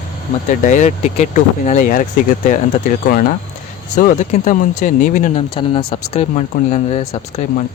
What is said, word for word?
ಮತ್ತು direct ticket to finale ಯಾರಿಗೆ ಸಿಗುತ್ತೆ ಅಂತ ತಿಳ್ಕೊಳ್ಳೋಣ. ಸೊ ಅದಕ್ಕಿಂತ ಮುಂಚೆ ನೀವಿನ್ನು ನಮ್ಮ ಚಾನಲ್ನ ಸಬ್ಸ್ಕ್ರೈಬ್ ಮಾಡ್ಕೊಂಡಿಲ್ಲ ಅಂದರೆ ಸಬ್ಸ್ಕ್ರೈಬ್ ಮಾಡಿ